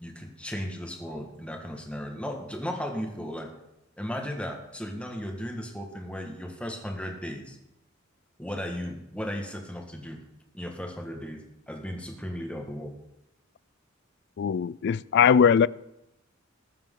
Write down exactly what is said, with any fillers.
you could change this world in that kind of scenario. Not, not how do you feel, like, imagine that. So now you're doing this whole thing where your first hundred days, what are you, what are you setting up to do in your first hundred days as being the supreme leader of the world? Ooh, if I were elected,